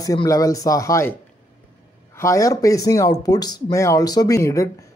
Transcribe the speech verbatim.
levels are high. Higher pacing outputs may also be needed